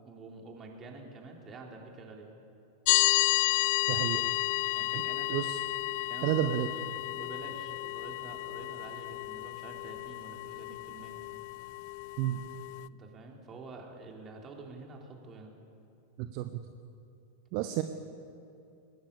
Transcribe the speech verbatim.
و- ومجانا كمان تلاقيها عند امريكا غاليه. دي حقيقة. يعني انت كندا، بص، كندا كندا ببلاش. ببلاش، ضرايبها ضرايبها عاليه جدا، اللي هو مش عارف تلاتين ولا اتنين وتلاتين في المية. مم. انت فاهم؟ فهو اللي هتاخده من هنا هتحطه هنا. بالظبط. بس